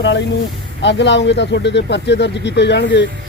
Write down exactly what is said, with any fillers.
ਪਰਾਲੀ ਨੂੰ ਅੱਗ ਲਾਓਗੇ ਤਾਂ ਤੁਹਾਡੇ ਤੇ ਪਰਚੇ ਦਰਜ ਕੀਤੇ ਜਾਣਗੇ।